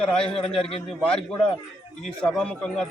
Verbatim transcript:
రాయడం జరిగింది. వారికి కూడా ఈ సభాముఖంగా